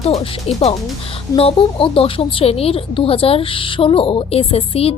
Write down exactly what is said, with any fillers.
দশ এবং নবম ও দশম শ্রেণীর দু হাজার ষোলো এসএসসি